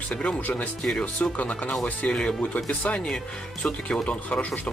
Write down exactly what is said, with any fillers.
соберем уже на стерео. Ссылка на канал Василия будет в описании. Все-таки вот он хорошо, что